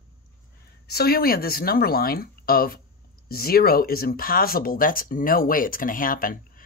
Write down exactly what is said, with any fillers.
So here we have this number line of zero is impossible. That's no way it's going to happen.